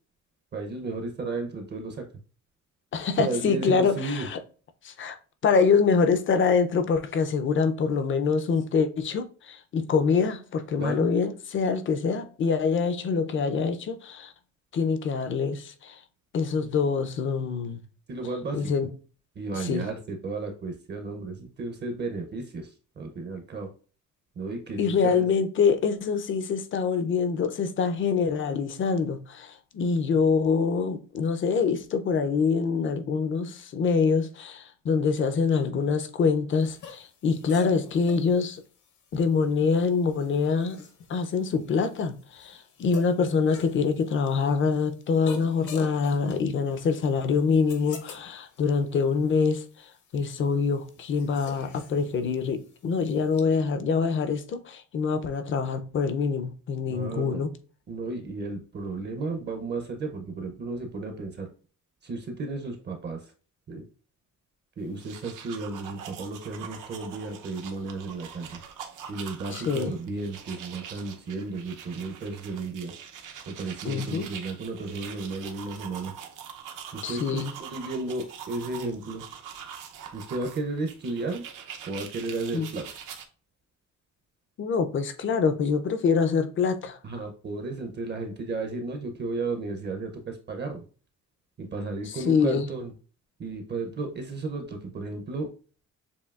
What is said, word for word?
Para ellos mejor estar adentro, entonces lo sacan. Así Sí, de claro. sencillo. Para ellos mejor estar adentro porque aseguran por lo menos un techo y comida, porque malo Claro, bien, sea el que sea, y haya hecho lo que haya hecho, tienen que darles esos dos, mm, sí, lo más básico. incen- Y sí. bañarse, toda la cuestión, hombre, eso tiene usted beneficios, al fin y al cabo. No, y que Y sí ya, realmente eso sí se está volviendo, se está generalizando. Y yo, no sé, he visto por ahí en algunos medios donde se hacen algunas cuentas y claro, es que ellos de moneda en moneda hacen su plata. Y una persona que tiene que trabajar toda una jornada y ganarse el salario mínimo durante un mes, es obvio quién va a preferir. No, yo ya no voy a dejar, ya voy a dejar esto y me voy a poner a trabajar por el mínimo. Pues no, no, no. ninguno. No, y, y el problema va más allá, porque por ejemplo uno se pone a pensar, si usted tiene sus papás, ¿sí? Que usted está estudiando, sus papás lo que hacen es todo el día pedir monedas en la calle, y les da súper Sí. bien, que se sacan cien, doscientos mil pesos en un día, o trescientos, lo Ujú. que gasta una persona normal en una semana. Usted que Sí. está viviendo ese ejemplo, ¿usted va a querer estudiar o va a querer hacer Mm. plata? No, pues claro, pues yo prefiero hacer plata. Ajá, por eso, entonces la gente ya va a decir, no, yo que voy a la universidad ya toca es pagar. Y para salir con un Sí. cartón. Y por ejemplo, ese es el otro, que por ejemplo,